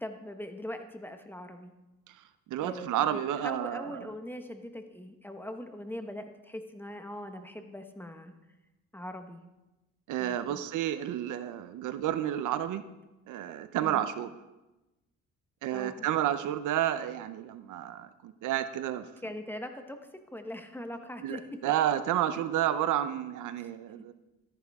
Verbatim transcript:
طب ب دلوقتي بقى في العربي، دلوقتي في آآ العربي بت أو بقى أول أغنية شدّتك إيه؟ أو أول أغنية بدأت تحس إن هي آه، أنا باحب أسمع عربي، آآ كانت إيه؟ بُصّي، ال جرجرني للعربي آآ تامر إمم. عاشور. آآ آه. تامر عاشور ده يعني لمّا كنت قاعد كده ف كانت علاقة toxic والّا علاقة ل عادية؟ ده تامر عاشور ده عبارة عن يعني